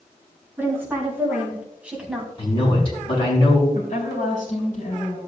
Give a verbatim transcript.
But in spite of the rain, she could not. I know it, but I know. From everlasting to everlasting.